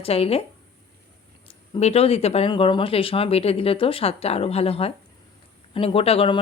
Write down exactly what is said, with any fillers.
চাইলে বেটেও দিতে পারেন গরম মশলা, এই সময় বেটে দিলে তো স্বাদটা আরও ভালো হয়, মানে গোটা গরম